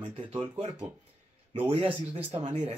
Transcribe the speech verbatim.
de todo el cuerpo. Lo voy a decir de esta manera.